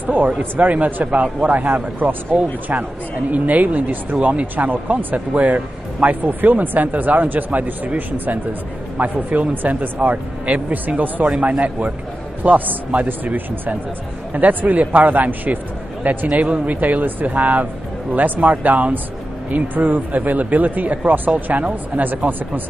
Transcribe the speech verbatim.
store, it's very much about what I have across all the channels and enabling this through omni-channel concept, where my fulfillment centers aren't just my distribution centers. My fulfillment centers are every single store in my network plus my distribution centers. And that's really a paradigm shift that's enabling retailers to have less markdowns, improve availability across all channels, and as a consequence,